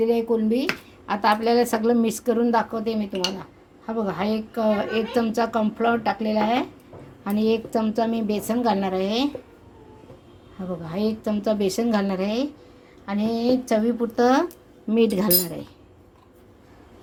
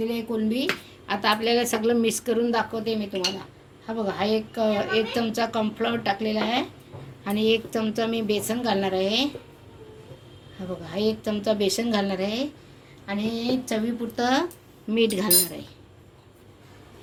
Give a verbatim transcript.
दिले कोलंबी. आता आपल्याला सगळं मिक्स करून दाखवते मी तुम्हाला. हा बघा, हा एक एक चमचा कॉर्नफ्लॉवर टाकलेला आहे आणि एक चमचा मी बेसन घालणार आहे. हा बघा, हा एक चमचा बेसन घालणार आहे आणि चवीपुरतं मीठ घालणार आहे.